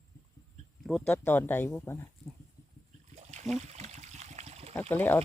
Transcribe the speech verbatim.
รู้ตัวตอนใดพวกนั้นแล้วก็เลยเอา